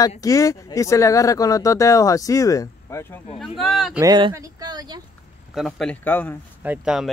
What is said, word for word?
Aquí y se le agarra con los dos dedos así, ve. Mire. Están los peliscados, ¿eh? Ahí están, ve.